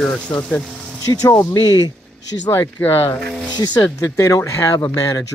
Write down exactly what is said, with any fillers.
or something. She told me, she's like, uh, she said that they don't have a manager